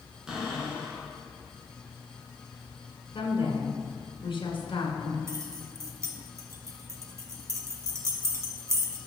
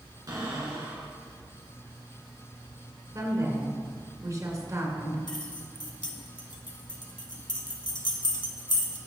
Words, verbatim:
Someday we shall stop.